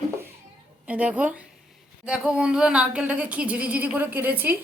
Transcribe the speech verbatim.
দেখো দেখো বন্ধুরা, নারকেলটাকে কি ঝিরি ঝিরি করে কেটেছি।